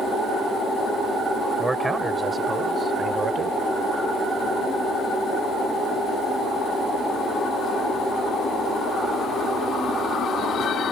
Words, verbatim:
Or counters, I suppose, aortic.